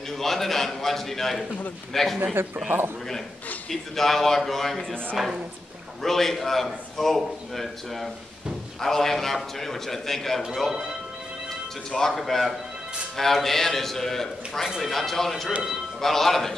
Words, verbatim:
New London on Wednesday night next week. And we're going to keep the dialogue going, and I really um, hope that uh, I will have an opportunity, which I think I will, to talk about how Dan is, uh, frankly, not telling the truth about a lot of things.